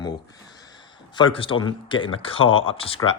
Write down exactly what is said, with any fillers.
more focused on getting the car up to scratch.